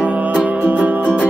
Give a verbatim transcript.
(no speech)